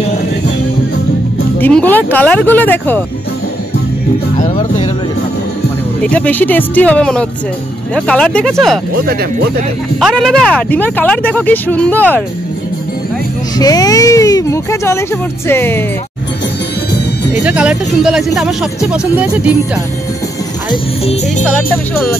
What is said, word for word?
ডিমগুলোর কালারগুলো দেখো, এটা বেশি টেস্টি হবে মনে হচ্ছে। দেখো কালার দেখেছো? আরে দাদা ডিমের কালার দেখো কি সুন্দর, সেই মুখে জল এসে পড়ছে। এটা কালারটা সুন্দর লাগছে, কিন্তু আমার সবচেয়ে পছন্দ হয়েছে ডিমটা, আর এই সালাডটা বেশি ভালো লাগছে।